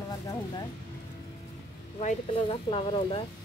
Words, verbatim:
ਵਰਗਾ ਹੁੰਦਾ ਹੈ। ਵਾਈਟ ਕਲਰ ਦਾ ਫਲਾਵਰ ਆਉਂਦਾ ਹੈ।